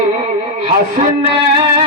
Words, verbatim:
हसने